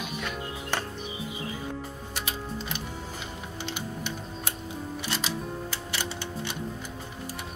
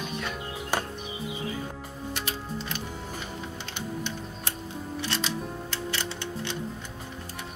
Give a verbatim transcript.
(no speech)